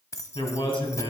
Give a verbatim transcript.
There was in that